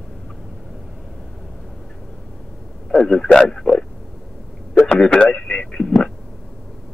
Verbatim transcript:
What is this guy's place? This would be nice.